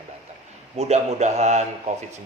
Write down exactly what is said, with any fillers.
Mudah-mudahan covid sembilan belas